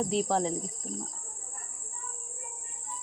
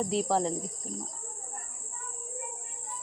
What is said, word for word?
దీపాలు వెలిగిస్తున్నా.